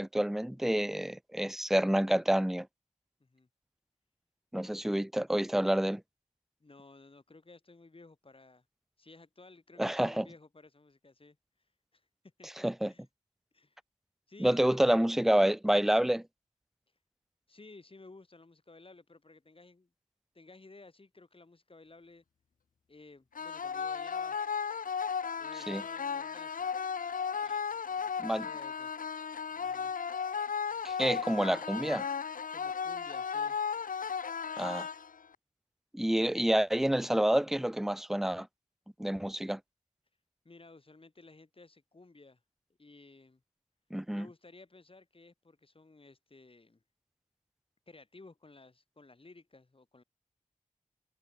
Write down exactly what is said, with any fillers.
actualmente es Hernán Cataño. Ujú. No sé si oíste, oíste hablar de él. No, no, no, creo que ya estoy muy viejo para... Si es actual, creo que estoy muy viejo para esa música, sí. ¿No te Sí, gusta la música bai- bailable? sí, sí me gusta la música bailable, pero para que tengas, i- tengas idea, sí, creo que la música bailable, eh, bueno, cuando yo bailaba, eh, Sí. estaba en la mesa, para, para que tengas Ma- idea de que, ajá, ¿Qué es como la cumbia? como cumbia, sí. Ah. Y, y ahí en El Salvador, ¿qué es lo que más suena de música? Mira, usualmente la gente hace cumbia y me Ujú. gustaría pensar que es porque son, este, creativos con las, con las líricas o con